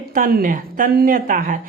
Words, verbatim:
तन्य तन्यता है।